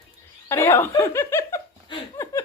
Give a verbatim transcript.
അറിയോ?